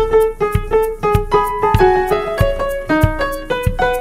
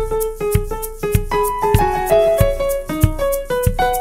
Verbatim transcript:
(no speech)